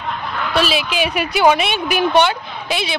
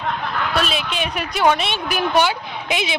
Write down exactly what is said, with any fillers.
তো লেকে এসেছি অনেক দিন পর। এই যে